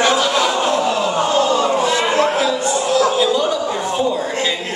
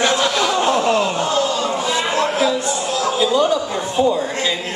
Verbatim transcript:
Because you load up your fork and